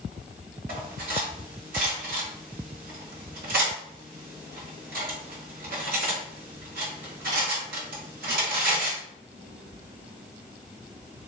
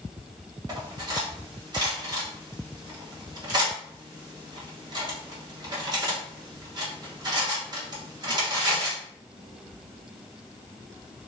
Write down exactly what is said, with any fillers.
(no speech)